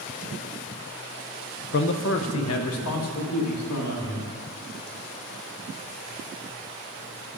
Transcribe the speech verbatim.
From the first, he had responsible duties thrown on him.